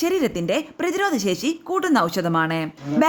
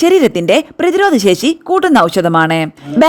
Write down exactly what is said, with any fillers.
ശരീരത്തിന്റെ പ്രതിരോധശേഷി കൂട്ടുന്ന ഔഷധമാണ്.